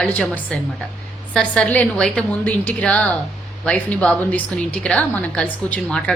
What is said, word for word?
కళ్ళు చెమర్స్తాయి అనమాట. సరే సర్లే నువ్వైతే ముందు ఇంటికి రా, వైఫ్ని బాబుని తీసుకుని ఇంటికి రా, మనం కలిసి కూర్చుని మాట్లాడు